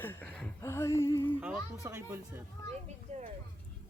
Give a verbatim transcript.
Ay. Hawak mo sa cable, sir. Baby there.